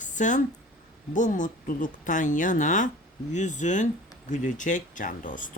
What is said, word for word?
Bu mutluluktan yana yüzün gülecek can dostum.